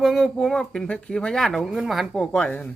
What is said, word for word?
เบิ่งเอาปูมาเป็นผีพญาเอาเงินมาหันโปก้อย